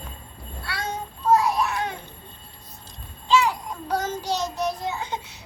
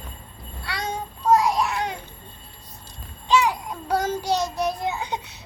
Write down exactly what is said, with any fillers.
Ang kulang. Bom